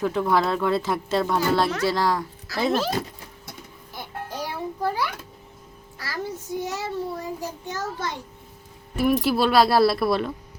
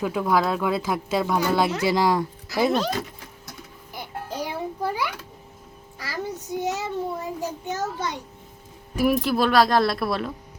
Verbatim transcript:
ছোট ভাড়ার ঘরে থাকতে আর ভালো লাগছে না, তাই না? তুমি কি বলবো আগে আল্লাহকে বলো।